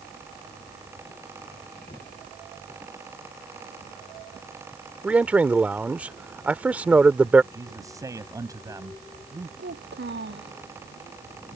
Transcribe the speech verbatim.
Re-entering the lounge, I first noted the bar- Jesus saith unto them.